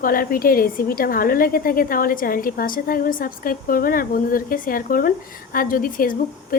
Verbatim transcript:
কলার পিঠের রেসিপিটা ভালো লেগে থাকে তাহলে চ্যানেলটি পাশে থাকবেন, সাবস্ক্রাইব করবেন আর বন্ধুদেরকে শেয়ার করবেন। আর যদি ফেসবুক